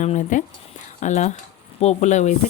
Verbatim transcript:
అయితే అలా పోపులో వేసి